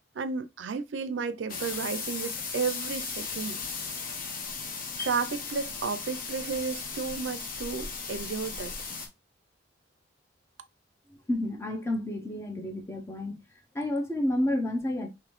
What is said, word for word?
and I feel my temper rising with every second. Traffic plus office pressure is too much to endure that. I completely agree with your point. I also remember once I